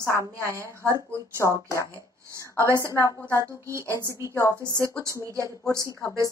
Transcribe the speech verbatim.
सामने आया है, हर कोई चौंक गया है। अब वैसे मैं आपको बता दूं कि एनसीबी के ऑफिस से कुछ मीडिया रिपोर्ट्स की खबरें